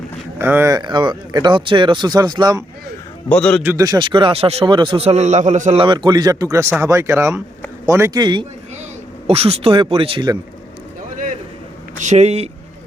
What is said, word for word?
এটা হচ্ছে রাসূল সাল্লাল্লাহু আলাইহি ওয়াসাল্লাম বদরের যুদ্ধ শেষ করে আসার সময় রাসূল সাল্লাল্লাহু আলাইহি ওয়াসাল্লামের কলিজার টুকরা সাহাবায়ে কেরাম অনেকেই অসুস্থ হয়ে পড়েছিলেন। সেই